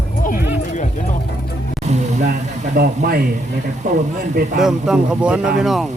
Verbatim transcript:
ลานกระดอกไม้แล้วก็ต้นเงินไปตามเริ่มตั้งขบวนนะพี่น้อง